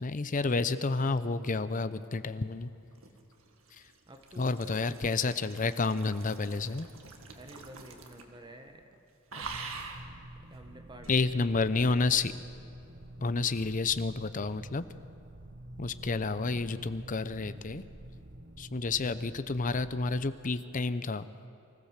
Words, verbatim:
Nice यार, वैसे तो हाँ हो गया होगा अब उतने टाइम में नहीं। अब तो और बताओ यार कैसा चल रहा है काम धंधा पहले से? अरे सब एक नंबर है। हमने पार्टी एक की नंबर नहीं होना सी होना सीरियस नोट बताओ मतलब। उसके अलावा ये जो तुम कर रहे थे उसमें, जैसे अभी तो तुम्हारा तुम्हारा जो पीक टाइम था